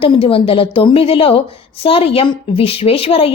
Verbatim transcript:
పంతొమ్మిది వందల తొమ్మిదిలో సర్ ఎం విశ్వేశ్వరయ్య